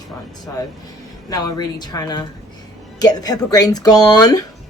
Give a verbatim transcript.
front. So now we're really trying to get the pepper grains gone.